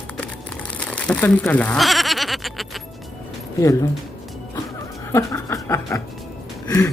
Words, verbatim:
Tatanika lang. Ayan lang.